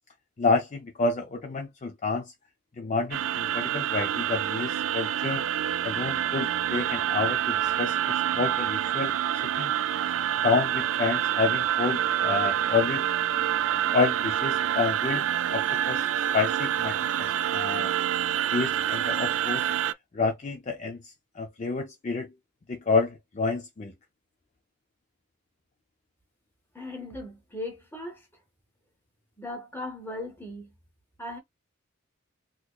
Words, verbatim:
largely because the Ottoman sultans demanded incredible variety. The meal's culture alone could take an hour to discuss. It's about the ritual sitting down with friends, having cold uh, olive oil dishes, uh, grilled octopus, spicy tomato uh, paste, and the, of course, raki, the ends uh, flavored spirit they called loin's milk. And the breakfast, the kahwalti. I